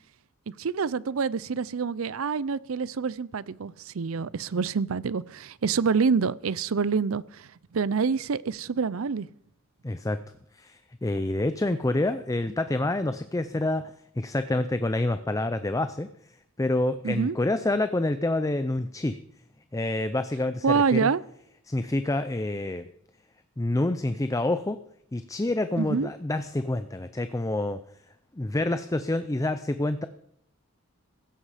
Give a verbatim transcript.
En Chile, o sea, tú puedes decir así como que, ay, no, es que él es súper simpático. Sí, yo, es súper simpático. Es súper lindo, es súper lindo. Pero nadie dice, es súper amable. Exacto. Eh, y de hecho en Corea el tatemae, no sé qué será exactamente con las mismas palabras de base, pero en Ujú. Corea se habla con el tema de nunchi. Eh, básicamente se Wow, refiere, ya. significa, eh, nun significa ojo y chi era como Ujú. da- darse cuenta, ¿cachai? Como ver la situación y darse cuenta